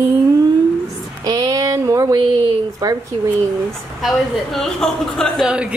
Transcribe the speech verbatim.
Wings and more wings, barbecue wings. How is it? So good. So good.